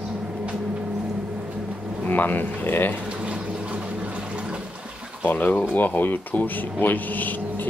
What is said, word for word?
Mann, ey. Bolle, Uhr, hau you two,